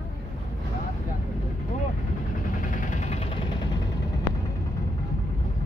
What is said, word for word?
(no speech)